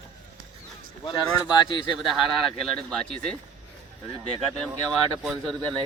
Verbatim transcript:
ચરણ બાચી છે, બધા હારા હારા ખેલાડી બાચી છે. ભેગા તો એમ કહેવા પાંચસો રૂપિયા નહીં